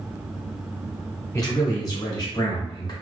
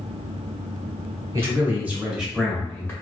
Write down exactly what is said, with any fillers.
It really is reddish-brown ink.